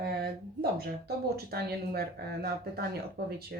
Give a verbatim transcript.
Dobrze, to było czytanie numer na pytanie, odpowiedź